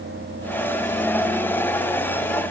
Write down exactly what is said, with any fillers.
(no speech)